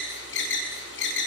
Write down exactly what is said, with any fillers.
(no speech)